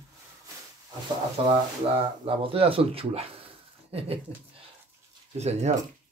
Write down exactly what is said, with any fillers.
Hasta, hasta la, la, la botella son chulas. Sí, señor.